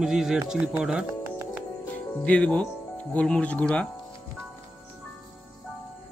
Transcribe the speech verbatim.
red chilli powder दिए देव गोलमरिच गुड़ा